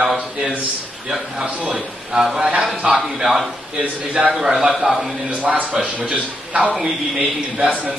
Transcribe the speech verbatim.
Is, yep, absolutely. Uh, what I have been talking about is exactly where I left off in, in this last question, which is how can we be making investments